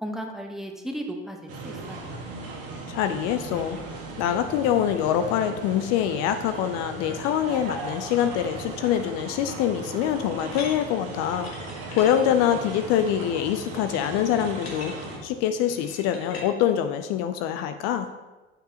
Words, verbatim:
건강 관리의 질이 높아질 수 있어요. 잘 이해했어. 나 같은 경우는 여러 과를 동시에 예약하거나 내 상황에 맞는 시간대를 추천해주는 시스템이 있으면 정말 편리할 것 같아. 고령자나 디지털 기기에 익숙하지 않은 사람들도 쉽게 쓸 수 있으려면 어떤 점을 신경 써야 할까?